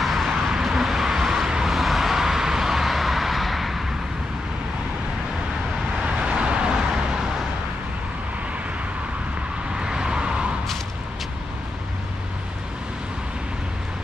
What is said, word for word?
(no speech)